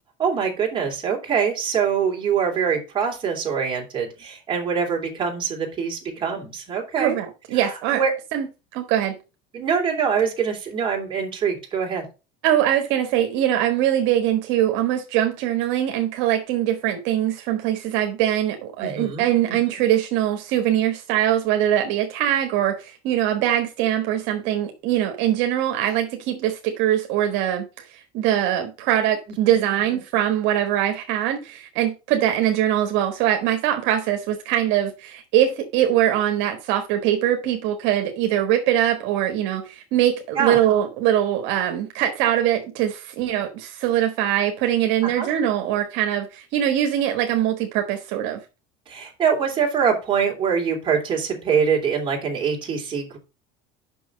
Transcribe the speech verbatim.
Oh my goodness. Okay. So you are very process oriented and whatever becomes of the piece becomes. Okay. Correct. Yes, or Where some oh, go ahead. No, no, no. I was gonna s no, I'm intrigued. Go ahead. Oh, I was gonna say, you know, I'm really big into almost junk journaling and collecting different things from places I've been uh, in, Mhm. in untraditional souvenir styles, whether that be a tag or, you know, a bag stamp or something. You know, in general, I like to keep the stickers or the the product design from whatever I've had and put that in a journal as well. So I, my thought process was kind of if it were on that softer paper, people could either rip it up or, you know, make Yeah. little little um, cuts out of it to s- you know solidify putting it in their Uh-huh. journal or kind of you know using it like a multi-purpose sort of. Now, was ever a point where you participated in like an A T C